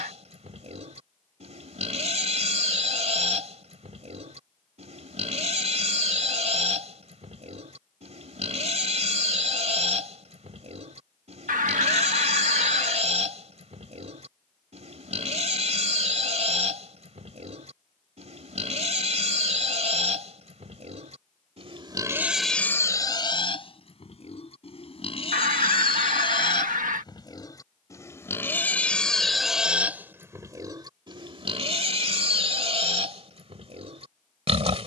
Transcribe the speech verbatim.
(no speech)